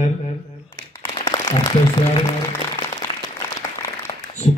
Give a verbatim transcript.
अक्षर